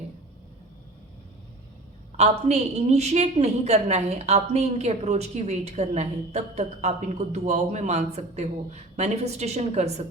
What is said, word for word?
आपने इनिशिएट नहीं करना है, आपने इनके अप्रोच की वेट करना है। तब तक आप इनको दुआओं में मांग सकते हो, मैनिफेस्टेशन कर सकते हो।